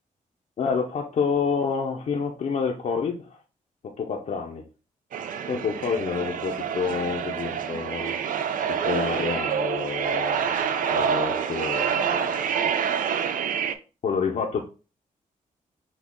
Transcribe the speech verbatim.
Eh, l'ho fatto fino a prima del Covid, ho fatto quattro anni. Poi col Covid avevo soprattutto così, un po' sistema e ho messo- poi l'ho rifatto